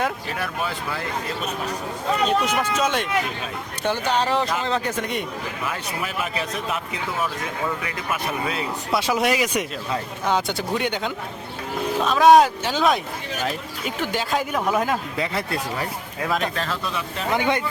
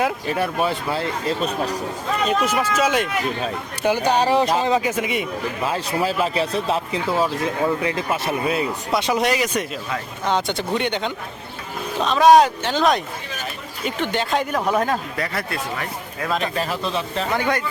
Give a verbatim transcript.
এটার বয়স ভাই একুশ মাস একুশ মাস চলে ভাই। তাহলে তো আরো সময় বাকি আছে নাকি ভাই? সময় বাকি আছে, দাঁত কিন্তু অলরেডি পাশাল হয়ে গেছে। পাশাল হয়ে গেছে ভাই। আচ্ছা আচ্ছা, ঘুরিয়ে দেখান আমরা চ্যানেল ভাই, একটু দেখাই দিলে ভালো হয় না? দেখাইতেছি ভাই, এই মানিক দেখাও তো দাঁতটা। মানিক ভাই